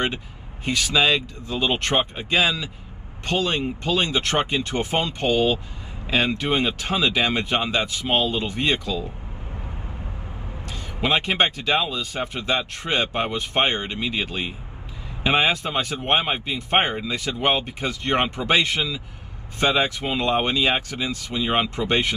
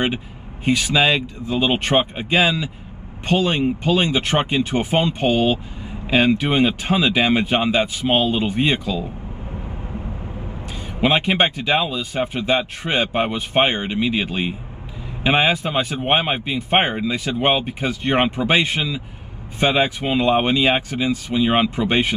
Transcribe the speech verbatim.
He snagged the little truck again, pulling pulling the truck into a phone pole and doing a ton of damage on that small little vehicle. When I came back to Dallas after that trip, I was fired immediately. And I asked them, I said, why am I being fired? And they said, well, because you're on probation. FedEx won't allow any accidents when you're on probation.